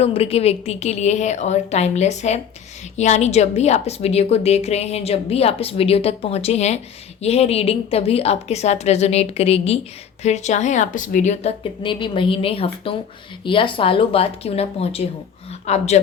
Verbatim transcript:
उम्र के व्यक्ति के लिए है और टाइमलेस है, यानी जब भी आप इस वीडियो को देख रहे हैं, जब भी आप इस वीडियो तक पहुंचे हैं, यह रीडिंग तभी आपके साथ रेजोनेट करेगी। फिर चाहे आप इस वीडियो तक कितने भी महीने, हफ्तों या सालों बाद क्यों ना पहुंचे हों, आप जब